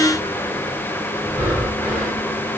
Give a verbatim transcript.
(no speech)